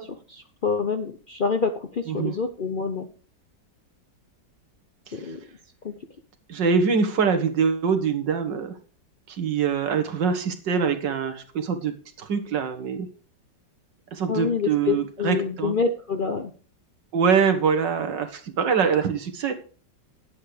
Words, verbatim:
sur sur toi-même. J'arrive à couper sur Mmh les mh. autres, mais moi non. C'est c'est compliqué. J'avais vu une fois la vidéo d'une dame, heu, qui, heu, avait trouvé un système avec un je sais pas, une sorte de petit truc là, mais une sorte de Oui, l'espèce de de de rectan maître là. Ouais, voilà, à ce qui paraît, elle a elle a fait du succès.